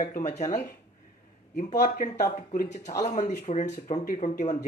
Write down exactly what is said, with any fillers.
back to my channel. Important topic గురించి చాలా మంది స్టూడెంట్స్ ట్వంటీ ట్వంటీ వన్